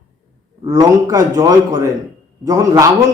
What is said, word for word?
লঙ্কা জয় করেন, যখন রাবণ